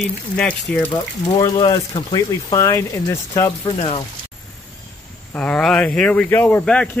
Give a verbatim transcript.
next year, but Morla is completely fine in this tub for now. All right, here we go. We're back here.